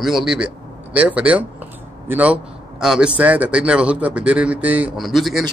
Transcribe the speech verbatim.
we're gonna leave it there for them. You know, um, it's sad that they never hooked up and did anything on the music industry.